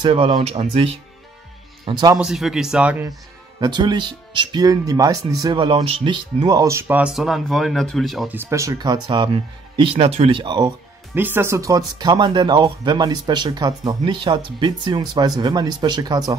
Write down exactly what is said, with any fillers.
Silver Lounge an sich. Und zwar muss ich wirklich sagen, natürlich spielen die meisten die Silver Lounge nicht nur aus Spaß, sondern wollen natürlich auch die Special Cards haben. Ich natürlich auch. Nichtsdestotrotz kann man denn auch, wenn man die Special Cards noch nicht hat, beziehungsweise wenn man die Special Cards auch